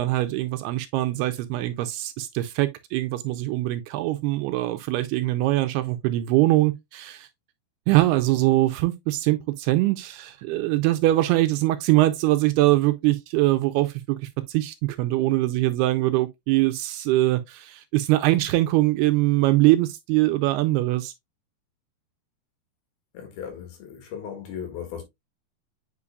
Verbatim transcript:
dann halt irgendwas anspannt, sei es jetzt mal irgendwas ist defekt, irgendwas muss ich unbedingt kaufen oder vielleicht irgend 'ne Neuanschaffung für die Wohnung. Ja, also so fünf bis zehn Prozent, äh, das wäre wahrscheinlich das Maximalste, was ich da wirklich äh, worauf ich wirklich verzichten könnte, ohne dass ich jetzt sagen würde: „Okay, es, äh, ist 'ne Einschränkung in meinem Lebensstil oder anderes.“ Ja, okay, also es schon mal um dir was was